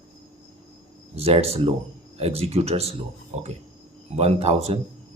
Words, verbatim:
Z's loan, executor's loan. Okay, one thousand